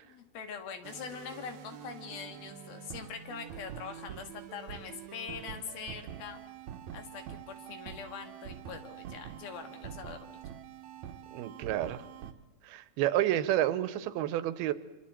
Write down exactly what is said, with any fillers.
Pero bueno, son una gran compañía ellos dos. Siempre que me quedo trabajando hasta tarde me esperan cerca hasta que por fin me levanto y puedo ya llevármelos a dormir. Mm, claro. Ya, oye, Sara, un gustazo conversar contigo.